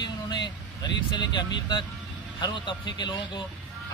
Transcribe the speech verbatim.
उन्होंने गरीब से लेकर अमीर तक हर वो तबके के लोगों को